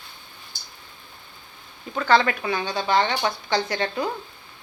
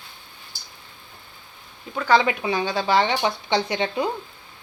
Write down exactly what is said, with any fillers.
ఇప్పుడు కలబెట్టుకున్నాం కదా బాగా పసుపు కలిసేటట్టు